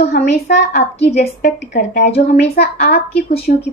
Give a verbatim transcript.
जो हमेशा आपकी रेस्पेक्ट करता है, जो हमेशा आपकी खुशियों की